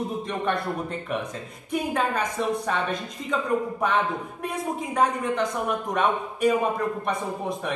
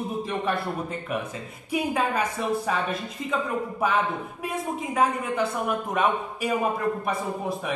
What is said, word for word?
do teu cachorro ter câncer. Quem dá ração sabe, a gente fica preocupado, mesmo quem dá alimentação natural é uma preocupação constante.